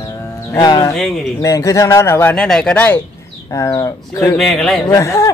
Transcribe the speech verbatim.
แม่งคือทางเราน่ะว่าแน่ใดก็ได้อ่าคือแม่ก็ได้